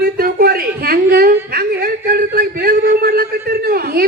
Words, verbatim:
ಹೆಂಗ ಹೆಂಗ ಹೇಳ್ತಾಳ್ರಿ ಬೇಗ ಮಾಡ್ಲಾಕತ್ತೀರಿ ನೀವು